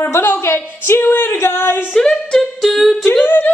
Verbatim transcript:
But okay, see you later, guys.